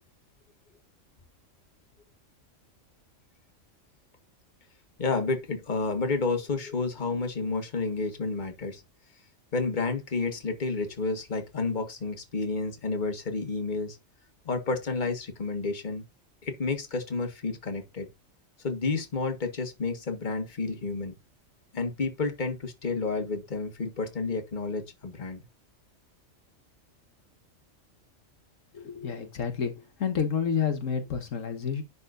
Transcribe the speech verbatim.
Yeah, but it, uh, but it also shows how much emotional engagement matters. When brand creates little rituals like unboxing experience, anniversary emails, or personalized recommendation, it makes customer feel connected. So these small touches makes the brand feel human, and people tend to stay loyal with them, feel personally acknowledge a brand. Yeah, exactly. And technology has made personalization